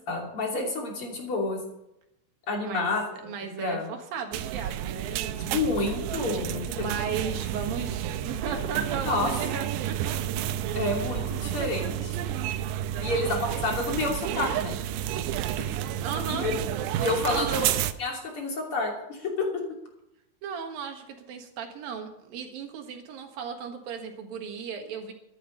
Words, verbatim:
Ah, mas eles são muito gente boas. Animados. Mas, mas é, é forçado o teatro, né? Muito. Mas vamos... Nossa. É muito diferente. E eles apapsaram do meu sotaque. Aham. E eu falando, eu acho que eu tenho sotaque. Não, não acho que tu tem sotaque, não. E, inclusive, tu não fala tanto, por exemplo, guria. Eu vi